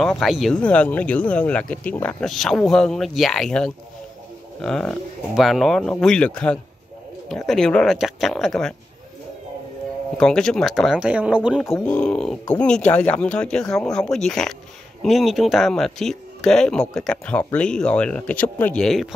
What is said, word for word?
Nó phải dữ hơn, nó dữ hơn là cái tiếng bát nó sâu hơn, nó dài hơn. Đó. Và nó nó quy lực hơn. Đó, cái điều đó là chắc chắn là các bạn. Còn cái súp mặt các bạn thấy không, nó quýnh cũng cũng như trời gầm thôi chứ không không có gì khác. Nếu như chúng ta mà thiết kế một cái cách hợp lý rồi là cái súp nó dễ